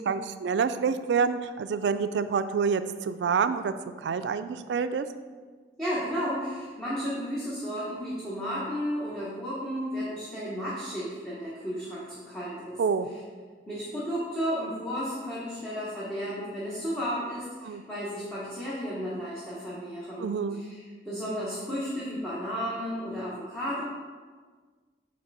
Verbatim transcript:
kann schneller schlecht werden, also wenn die Temperatur jetzt zu warm oder zu kalt eingestellt ist? Ja, genau. Manche Gemüsesorten wie Tomaten oder Gurken werden schnell matschig, wenn der Kühlschrank zu kalt ist. Oh. Milchprodukte und Wurst können schneller verderben, wenn es zu warm ist, Mhm. weil sich Bakterien dann leichter vermehren. Mhm. Besonders Früchte wie Bananen oder Avocado